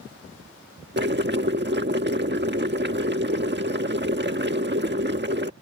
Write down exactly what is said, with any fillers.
(no speech)